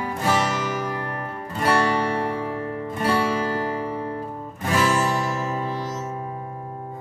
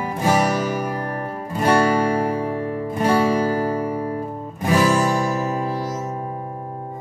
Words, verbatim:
(no speech)